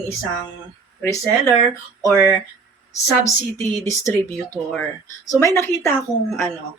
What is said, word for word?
isang reseller or subsidy distributor. So may nakita akong ano,